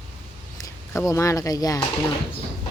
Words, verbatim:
เขาบอกมาแล้วก็ยาพี่น้อง